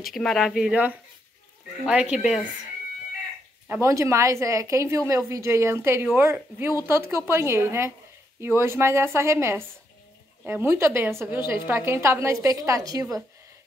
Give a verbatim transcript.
Que maravilha, ó. Olha que benção. É bom demais. É, quem viu o meu vídeo aí anterior, viu o tanto que eu panhei, né? E hoje mais essa remessa. É muita benção, viu, gente? Pra quem tava na expectativa